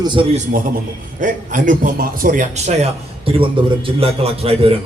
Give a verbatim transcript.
Service മോഹം വന്നു. Anupama sorry Akshaya Thiruvananthapuram ജില്ലാ കളക്ടറായിട്ട് വരണം.